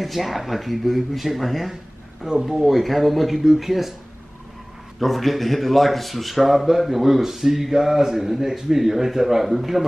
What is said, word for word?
Good job, Monkey Boo. Will you shake my hand? Good boy. Can I have a Monkey Boo kiss? Don't forget to hit the like and subscribe button, and we will see you guys in the next video. Ain't that right, Boo? Get on my